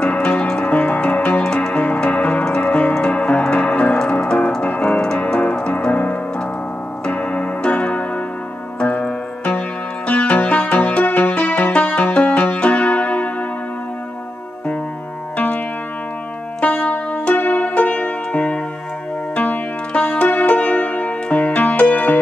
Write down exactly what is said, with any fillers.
(no speech)